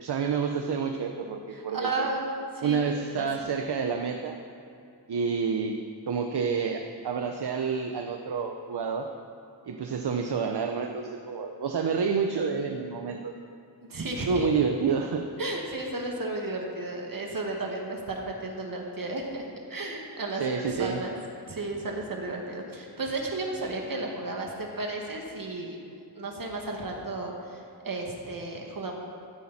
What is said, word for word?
Pues a mí me gusta hacer mucho eso porque, por ejemplo, Ah, una sí, vez estaba pasa. cerca de la meta y como que abracé al, al otro jugador y pues eso me hizo ganar, ¿no? Entonces, como, o sea, me reí mucho de él en el momento. Estuvo muy Sí, divertido. sí, suele ser muy divertido. Eso de también de estar metiéndole el pie a las Sí, sí, personas. sí. Sí, suele ser divertido. Pues de hecho yo no sabía que lo jugabas. ¿Te parece si, no sé, más al rato, este, jugamos?